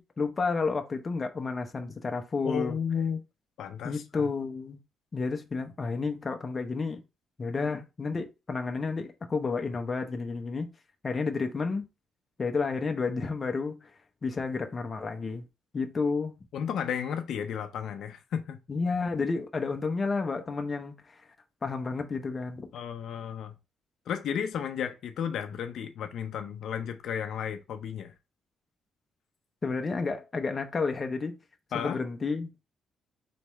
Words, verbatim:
lupa kalau waktu itu nggak pemanasan secara full. Oh, pantas. Gitu. Dia terus bilang, ah ini kalau kamu kayak gini, ya udah nanti penanganannya nanti aku bawain obat gini gini gini. Akhirnya di treatment, ya itulah akhirnya dua jam baru bisa gerak normal lagi. Gitu. Untung ada yang ngerti ya di lapangan ya. Iya, jadi ada untungnya lah buat temen yang paham banget gitu kan. Uh, terus jadi semenjak itu udah berhenti badminton, lanjut ke yang lain hobinya. Sebenarnya agak agak nakal ya, jadi sempat Ah, berhenti.